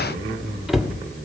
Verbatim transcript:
(no speech)